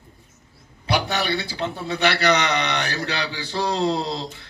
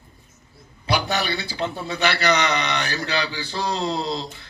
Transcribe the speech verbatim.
పద్నాలుగు నుంచి పంతొమ్మిది దాకా ఎండి ఆఫీసు